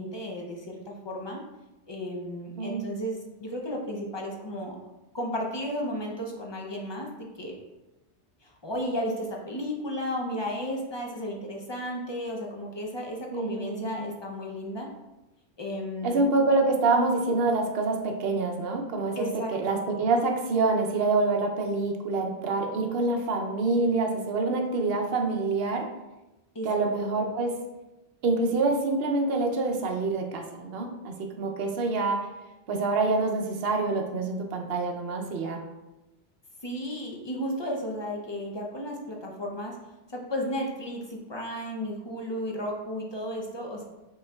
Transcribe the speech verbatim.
de, de cierta forma. Eh, entonces, yo creo que lo principal es como compartir esos momentos con alguien más, de que, oye, ¿ya viste esta película? O mira esta, esta se ve interesante. O sea, como que esa, esa convivencia está muy linda. Eh, es un poco lo que estábamos diciendo de las cosas pequeñas, ¿no? Como esas peque- las pequeñas acciones, ir a devolver la película, entrar, ir con la familia, o sea, se vuelve una actividad familiar que a lo mejor, pues, inclusive simplemente el hecho de salir de casa, ¿no? Así como que eso ya, pues ahora ya no es necesario, lo tienes en tu pantalla nomás y ya. Sí, y justo eso, o sea, de que ya con las plataformas, o sea, pues Netflix y Prime y Hulu y Roku y todo esto, o sea,